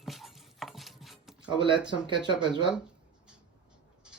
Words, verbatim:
I will add some ketchup as well.